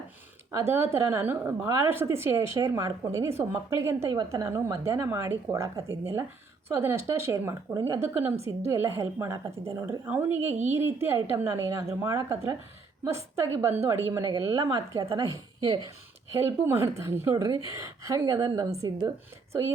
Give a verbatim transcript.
ಅದೇ ಥರ ನಾನು ಭಾಳಷ್ಟು ಸತಿ ಶೇ ಶೇರ್ ಮಾಡ್ಕೊಂಡೀನಿ. ಸೊ ಮಕ್ಕಳಿಗೆ ಅಂತ ಇವತ್ತು ನಾನು ಮಧ್ಯಾಹ್ನ ಮಾಡಿ ಕೊಡಾಕತ್ತಿದ್ನಲ್ಲ, ಸೊ ಅದನ್ನಷ್ಟೇ ಶೇರ್ ಮಾಡ್ಕೊಂಡೀನಿ. ಅದಕ್ಕೆ ನಮ್ಮ ಸಿದ್ದು ಎಲ್ಲ ಹೆಲ್ಪ್ ಮಾಡಾಕತ್ತಿದ್ದೆ ನೋಡಿರಿ. ಅವನಿಗೆ ಈ ರೀತಿ ಐಟಮ್ ನಾನು ಏನಾದರೂ ಮಾಡಾಕತ್ರ ಮಸ್ತಾಗಿ ಬಂದು ಅಡುಗೆ ಮನೆಗೆಲ್ಲ ಮಾತು ಕೇಳ್ತಾನೆ, ಹೆಲ್ಪು ಮಾಡ್ತಾನೆ ನೋಡಿರಿ. ಹಂಗೆ ಅದನ್ನು ನಮ್ಮ ಸಿದ್ದು. ಸೊ ಈ